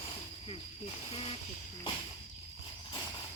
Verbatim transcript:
เห็ดห้าเห็ดห้า